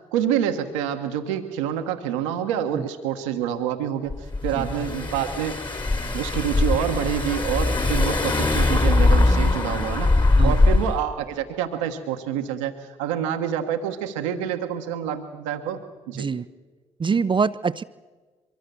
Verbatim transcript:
कुछ भी ले सकते हैं आप जो कि खिलौने का खिलौना हो गया और स्पोर्ट्स से जुड़ा हुआ भी हो गया। फिर बाद में बाद में उसकी रुचि और बढ़ेगी और फिर वो चीज़ें अगर उससे जुड़ा हुआ है ना हुँ। और फिर वो आगे जाके क्या पता स्पोर्ट्स में भी चल जाए। अगर ना भी जा पाए तो उसके शरीर के लिए तो कम से कम लाभदायक हो। जी। जी। जी, बहुत अच्छी